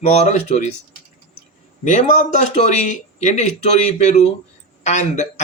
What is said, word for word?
Moral stories. Name of the story ఏంటి? Story పేరు and